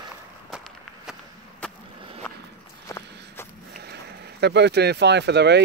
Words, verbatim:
They're both doing fine for their age.